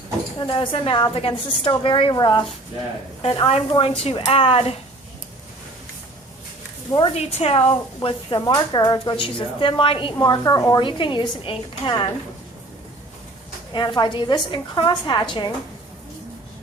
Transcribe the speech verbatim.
the nose and mouth. Again, this is still very rough. And I'm going to add more detail with the marker. Go choose a thin line ink marker, or you can use an ink pen. And if I do this in cross hatching,